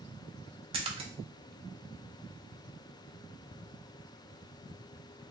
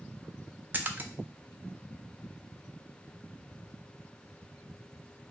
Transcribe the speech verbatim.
(no speech)